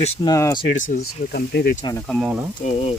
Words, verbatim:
Krishna seeds company తెచ్చాను ఖమ్మంలో.